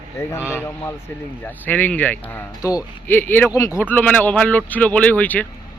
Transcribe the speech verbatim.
এইখান থেকে মাল সেলিং যায় সেলিং যায় তো এরকম ঘটলো মানে ওভারলোড ছিল বলেই হয়েছে